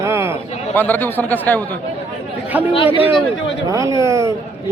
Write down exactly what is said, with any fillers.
पंधरा दिवसांनी कसं काय होतं?